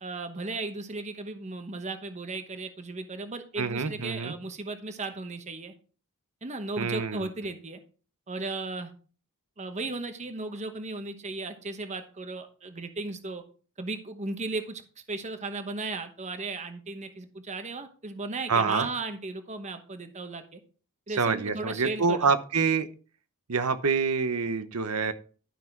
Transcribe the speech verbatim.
अ, भले एक दूसरे की कभी म मज़ाक में बुराई करे या कुछ भी करे पर हुँ, एक हुँ, दूसरे हुँ, के हुँ। अ, मुसीबत में साथ होनी चाहिए, है ना? नोक-झोंक तो होती हुँ। रहती है और अ, अ, वही होना चाहिए, नोक-झोंक नहीं होनी चाहिए, अच्छे से बात करो, अ, ग्रीटिंग्स दो। कभी उ उनके लिए कुछ स्पेशल खाना बनाया तो अरे आंटी ने किसी पूछा, "अरे वाह! कुछ बनाया हाँ, क्या?" "हाँ, हाँ। हाँ आंटी, रुको मैं आपको देता हूँ लाके।" फिर ऐसे समझ उनको गया, थोड़ा समझ गया। शेयर तो करो। आपके यहाँ पे जो है